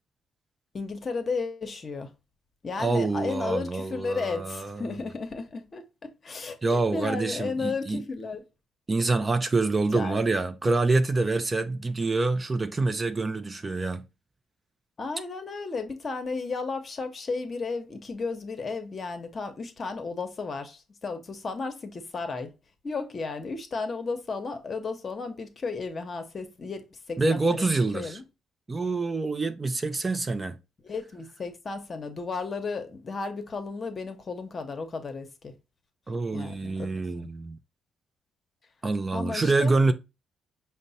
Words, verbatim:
İngiltere'de yaşıyor. Yani en Allah ağır küfürleri et. Allah. Ya Yani kardeşim en i- ağır i- küfürler. insan aç gözlü oldum var Yani ya. Kraliyeti de versen gidiyor şurada kümese gönlü düşüyor ya. aynen öyle. Bir tane yalap şap şey bir ev, iki göz bir ev yani. Tam üç tane odası var. Sen tu sanarsın ki saray. Yok yani. Üç tane odası olan, odası olan bir köy evi. Ha ses yetmiş seksen Belki otuz senelik köy evi. yıldır. Yoo yetmiş seksen sene. yetmiş seksen sene. Duvarları her bir kalınlığı benim kolum kadar. O kadar eski. Yani o kadar. Oy. Allah Allah. Ama Şuraya işte gönlü